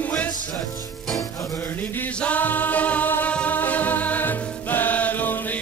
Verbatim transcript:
With such a burning desire